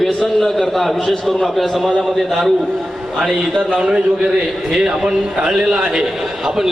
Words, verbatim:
व्यसन न करता विशेष करून आपल्या समाजामध्ये दारू आणि इतर नॉनव्हेज वगैरे हे आपण टाळलेलं आहे. आपण